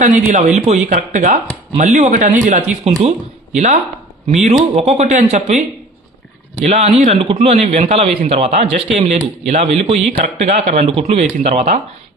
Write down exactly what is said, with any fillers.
అనేది ఇలా వెళ్ళిపోయి కరెక్ట్గా మళ్ళీ ఒకటి అనేది ఇలా తీసుకుంటూ ఇలా మీరు ఒక్కొక్కటి అని చెప్పి ఇలా అని రెండు కుట్లు అనేవి వెనకాల వేసిన తర్వాత జస్ట్ ఏం లేదు ఇలా వెళ్ళిపోయి కరెక్ట్గా అక్కడ రెండు కుట్లు వేసిన తర్వాత